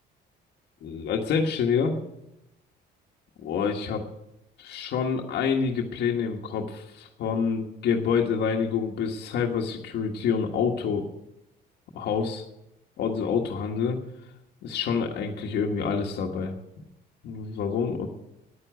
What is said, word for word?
Als Selbstständiger, boah, ich habe schon einige Pläne im Kopf, von Gebäudereinigung bis Cybersecurity und Autohaus, also Autohandel, ist schon eigentlich irgendwie alles dabei. Warum?